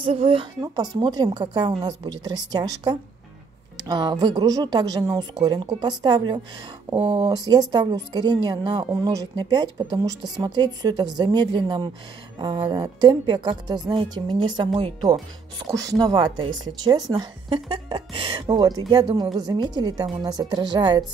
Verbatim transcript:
Ну, посмотрим, какая у нас будет растяжка. Выгружу, также на ускоренку поставлю. Я ставлю ускорение на умножить на пять, потому что смотреть все это в замедленном темпе как-то, знаете, мне самой то скучновато, если честно. Вот, я думаю, вы заметили, там у нас отражается